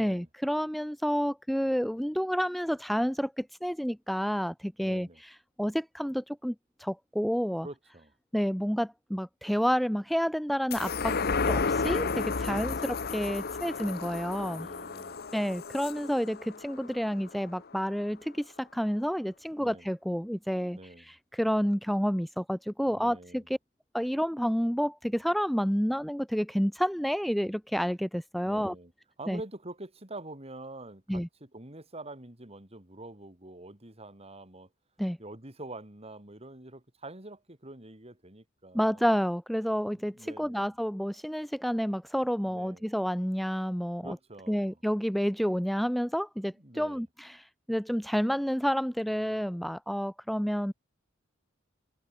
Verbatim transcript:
네. 그러면서 그 운동을 하면서 자연스럽게 친해지니까 되게 네네. 어색함도 쪼끔 적고 그렇죠. 네 뭔가 막 '대화를 막 해야 된다.'라는 압박도 필요 없이 되게 자연스럽게 친해지는 거예요. 네. 그러면서 이제 그 친구들이랑 이제 막 말을 트기 시작하면서 이제 친구가 네. 되고 이제 네. 그런 경험이 있어 가지고 '아 네. 되게 아 이런 방법 되게 사람 만나는 거 되게 괜찮네.' 이제 이렇게 알게 됐어요. 네. 네. 아무래도 그렇게 치다 보면 네. 같이 동네 사람인지 먼저 물어보고 "어디 사나?" 뭐 네. "어디서 왔나?" 뭐 이런 이렇게 자연스럽게 그런 얘기가 되니까. 맞아요. 그래서 이제 치고 네. 나서 뭐 쉬는 시간에 막 서로 뭐 네. "어디서 왔냐?" 뭐 어떻게 그렇죠. "여기 매주 오냐?" 하면서 이제 좀 네. 이제 좀 잘 맞는 사람들은 막 어 그러면